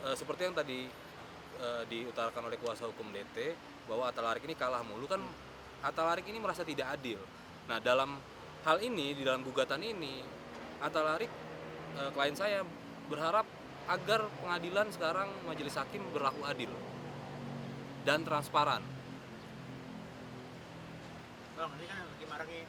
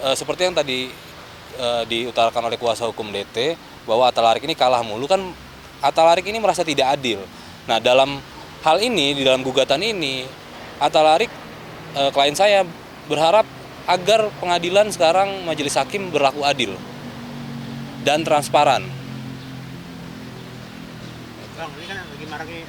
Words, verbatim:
E, seperti yang tadi e, diutarakan oleh kuasa hukum D T, bahwa Atta Larik ini kalah mulu, kan Atta Larik ini merasa tidak adil. Nah, dalam hal ini, di dalam gugatan ini, Atta Larik, e, klien saya berharap agar pengadilan sekarang majelis hakim berlaku adil dan transparan. Bang, ini kan lagi maraknya